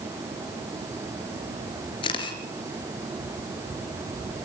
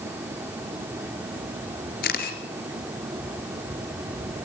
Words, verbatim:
(no speech)